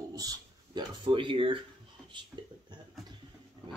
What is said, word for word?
We got a foot here.